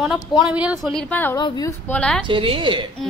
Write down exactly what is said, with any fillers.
போன போன வீடியோல சொல்லிருப்பேன் அவ்வளவு வியூஸ் போல. சரி